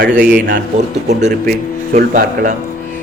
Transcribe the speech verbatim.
அழுகையை நான் பொறுத்து கொண்டிருப்பேன். சொல் பார்க்கலாம்.